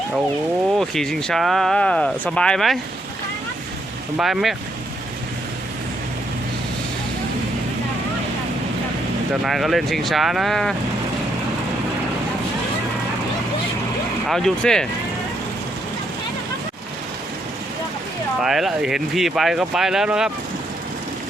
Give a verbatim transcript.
โอ้ขี่ชิงช้าสบายไหมสบายไหมเจ้านายก็เล่นชิงช้านะเอาหยุดสิไปแล้วเห็นพี่ไปก็ไปแล้วนะครับ